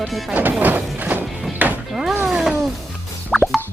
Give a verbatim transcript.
รถนี้ไปทุกคนว้าว